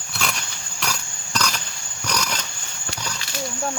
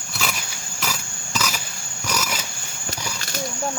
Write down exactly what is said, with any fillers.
이거